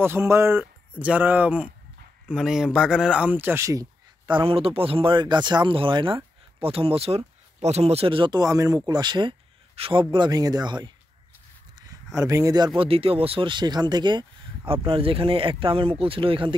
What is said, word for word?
প্রথমবার যারা মানে বাগানের আম চাষি তারা মূলত প্রথমবার গাছে আম ধরায় না। প্রথম বছর প্রথম বছর যত আমের মুকুল আসে সবগুলা ভেঙে দেওয়া হয়, আর ভেঙে দেওয়ার পর দ্বিতীয় বছর সেখান থেকে আপনার যেখানে একটা আমের মুকুল ছিল ওইখান থেকে